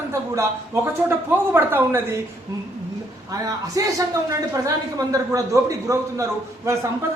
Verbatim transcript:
అంతా కూడా ఒక చోట పోగుబడతా ఉన్నది. అశేషంగా ఉన్నటువంటి ప్రజానికం అందరూ కూడా దోపిడీకి గురవుతున్నారు. వాళ్ళ సంపద